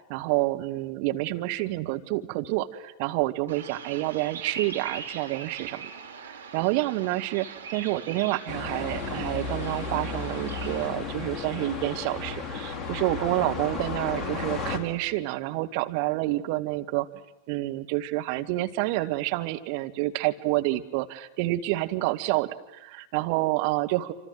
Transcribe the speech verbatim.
然后嗯也没什么事情可做可做，然后我就会想，哎，要不然吃一点儿，吃点零食什么的。然后要么呢是，但是我昨天晚上还还刚刚发生了一个，就是算是一件小事，就是我跟我老公在那儿就是看电视呢，然后找出来了一个那个，嗯，就是好像今年三月份上映，呃，就是开播的一个电视剧，还挺搞笑的。然后呃，就和